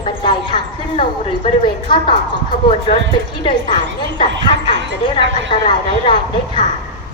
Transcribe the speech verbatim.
บันไดทางขึ้นลงหรือบริเวณข้อต่อของขบวนรถเป็นที่โดยสารเนื่องจากท่านอาจจะได้รับอันตรายร้ายแรงได้ค่ะ